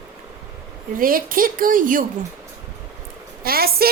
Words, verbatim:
रेखिक युग्म ऐसे